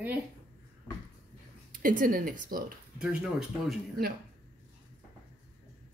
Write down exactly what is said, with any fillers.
It didn't explode. There's no explosion here. No.